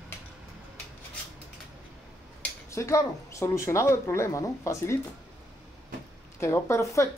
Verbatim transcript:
Sí, claro, solucionado el problema, ¿no? Facilito. Quedó perfecto.